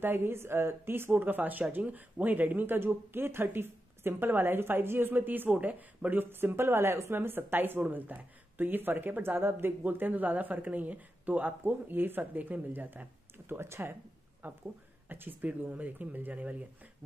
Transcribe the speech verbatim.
है गाइस तीस वोट का फास्ट चार्जिंग। वहीं रेडमी का जो के थर्टी सिंपल वाला है, जो फाइव जी है उसमें तीस वोट है, बट जो सिंपल वाला है उसमें हमें सत्ताईस वोट मिलता है। तो ये फर्क है, बट ज्यादा आप देख बोलते हैं तो ज्यादा फर्क नहीं है, तो आपको यही फर्क देखने मिल जाता है। तो अच्छा है, आपको अच्छी स्पीड दोनों में देखने मिल जाने वाली है।